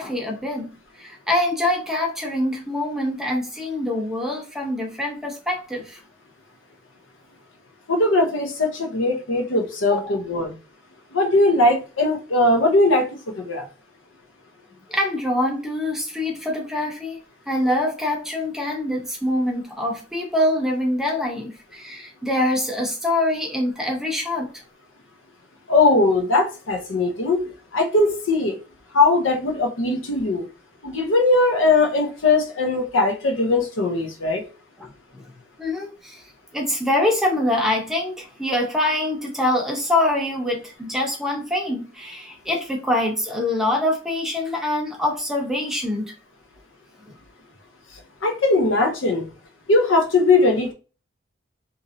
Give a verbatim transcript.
photography a bit. I enjoy capturing moment and seeing the world from different perspective. Photography is such a great way to observe the world. What do you like? In, uh, what do you like to photograph? I'm drawn to street photography. I love capturing candid moments of people living their life. There's a story in every shot. Oh, that's fascinating. I can see how that would appeal to you, given your uh, interest in character-driven stories, right? Mhm. It's very similar, I think. You're trying to tell a story with just one frame. It requires a lot of patience and observation. I can imagine. You have to be ready